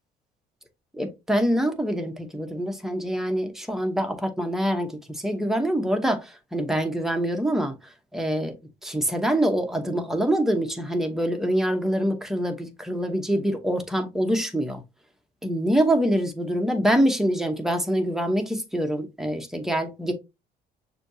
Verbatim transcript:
E, ben ne yapabilirim peki bu durumda sence? Yani, şu an ben apartmanda herhangi kimseye güvenmiyorum. Bu arada, hani, ben güvenmiyorum ama, eee, kimseden de o adımı alamadığım için, hani, böyle ön yargılarımı kırılabil kırılabileceği bir ortam oluşmuyor. E, ne yapabiliriz bu durumda? Ben mi şimdi diyeceğim ki ben sana güvenmek istiyorum, eee, işte, gel, ge